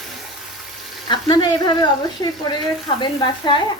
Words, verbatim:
আপনারা এভাবে অবশ্যই করে খাবেন বাসায়।